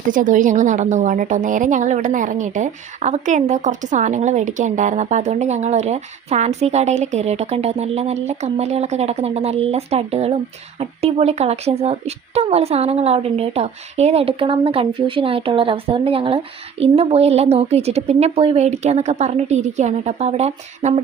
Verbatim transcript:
അതുവഴി ഞങ്ങൾ നടന്നു പോവാണ് കേട്ടോ. നേരെ ഞങ്ങൾ ഇവിടെ നിന്ന് ഇറങ്ങിയിട്ട് അവൾക്ക് എന്തോ കുറച്ച് സാധനങ്ങൾ മേടിക്കാനുണ്ടായിരുന്നു. അപ്പോൾ അതുകൊണ്ട് ഞങ്ങളൊരു ഫാൻസി കടയിൽ കയറിയിട്ടൊക്കെ ഉണ്ടാവും. നല്ല നല്ല കമ്മലുകളൊക്കെ കിടക്കുന്നുണ്ട്, നല്ല സ്റ്റഡുകളും അടിപൊളി കളക്ഷൻസ്, ഇഷ്ടംപോലെ സാധനങ്ങൾ അവിടെ ഉണ്ട് കേട്ടോ. ഏതെടുക്കണം എന്ന് കൺഫ്യൂഷൻ ആയിട്ടുള്ളൊരവസ്ഥ കൊണ്ട് ഞങ്ങൾ ഇന്ന് പോയി എല്ലാം നോക്കി വെച്ചിട്ട് പിന്നെ പോയി മേടിക്കാമെന്നൊക്കെ പറഞ്ഞിട്ട് ഇരിക്കുകയാണ് കേട്ടോ. അപ്പോൾ അവിടെ നമ്മുടെ